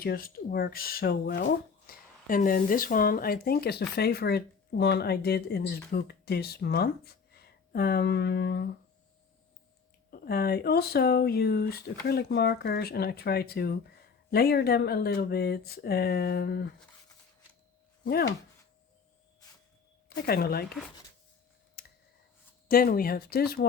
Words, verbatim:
just works so well. And then this one I think is the favorite one I did in this book this month. Um, I also used acrylic markers and I tried to layer them a little bit, and yeah, I kind of like it. Then we have this one.